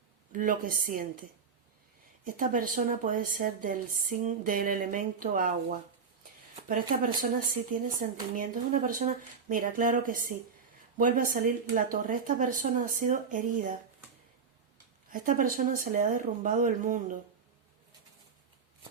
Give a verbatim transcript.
lo que siente. Esta persona puede ser del, del elemento agua, pero esta persona sí tiene sentimientos. Es una persona, mira, claro que sí, vuelve a salir la torre. Esta persona ha sido herida, a esta persona se le ha derrumbado el mundo.